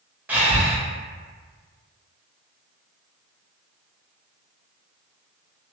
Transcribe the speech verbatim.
(no speech)